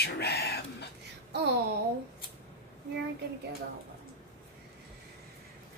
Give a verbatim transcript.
Tram. Oh, you're not gonna get that one.